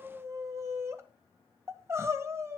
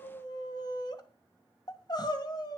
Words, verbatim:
(no speech)